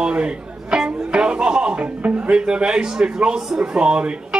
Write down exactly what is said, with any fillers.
Der Mann mit der meisten Genusserfahrung.